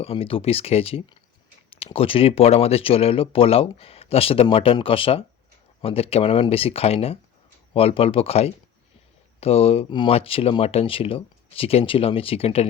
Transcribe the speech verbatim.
আমি দু পিস খেয়েছি। কচুরির পর আমাদের চলে এলো পোলাও, তার সাথে মাটন কষা। আমাদের ক্যামেরাম্যান বেশি খায় না, অল্প অল্প খাই। তো মাছ ছিল, মাটন ছিল, চিকেন ছিল, আমি চিকেনটা